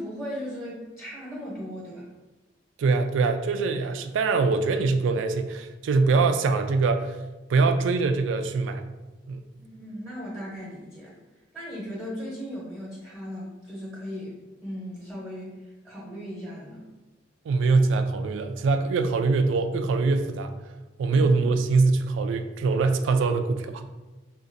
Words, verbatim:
不会就是差那么多，对吧？对啊，对啊，就是也是，当然，我觉得你是不用担心，就是不要想这个，不要追着这个去买。嗯。嗯，那我大概理解了。那你觉得最近有没有其他的，就是可以嗯稍微考虑一下的呢？我没有其他考虑的，其他越考虑越多，越考虑越复杂，我没有那么多心思去考虑这种乱七八糟的股票。